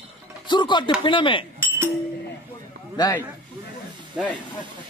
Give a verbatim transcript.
சுருக்கோட்டு பிணமே. டேய் டேய்